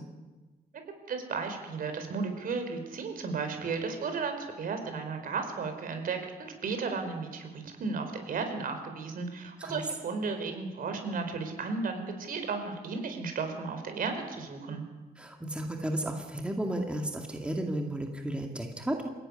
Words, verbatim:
Da gibt es Beispiele. Das Molekül Glycin zum Beispiel, das wurde dann zuerst in einer Gaswolke entdeckt und später dann in Meteoriten auf der Erde nachgewiesen. Und solche Krass. Funde regen Forschende natürlich an, dann gezielt auch nach ähnlichen Stoffen auf der Erde zu suchen. Und sag mal, gab es auch Fälle, wo man erst auf der Erde neue Moleküle entdeckt hat?